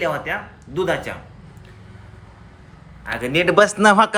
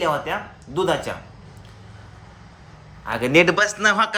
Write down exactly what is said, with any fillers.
होत्या दुधाच्या. अगं नीट बस ना.